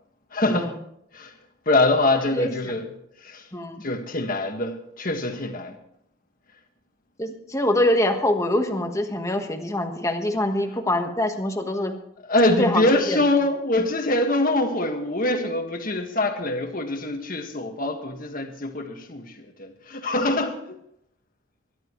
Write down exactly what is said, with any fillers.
不然的话真的就就是是嗯，就挺难的，确实挺难。就是其实我都有点后悔，为什么之前没有学计算机？感觉计算机不管在什么时候都是哎，最好你别就业。说，我之前都后悔，我为什么不去萨克雷，或者是去索邦读计算机或者数学？真的。